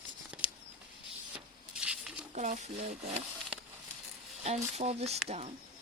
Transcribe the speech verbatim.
Get off Lego. And fold this down.